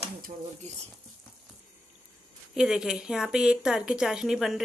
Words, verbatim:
थोड़ा और घी। ये देखें यहाँ पे एक तार की चाशनी बन रही